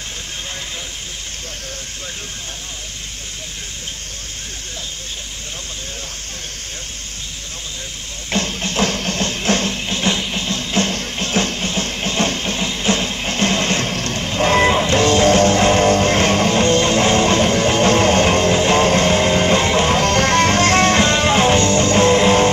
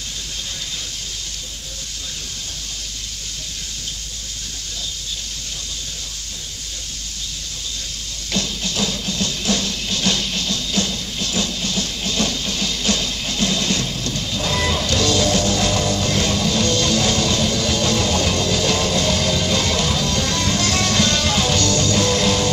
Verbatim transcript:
(no speech)